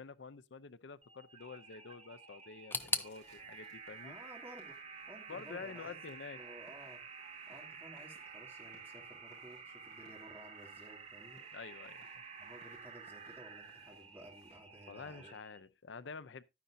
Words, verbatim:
انك مهندس مدني كده افتكرت دول زي دول بقى السعوديه الامارات والحاجات دي فاهمني. اه برضه انت برضه يعني نودي هناك. اه اه انت فعلا عايز خلاص يعني تسافر برضه تشوف الدنيا بره عامله ازاي فاهمني. ايوه ايوه برضه ليك هدف زي كده ولا انت حابب بقى القعده هنا والله مش عارف، انا دايما بحب